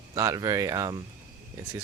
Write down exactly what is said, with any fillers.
not very, um, it's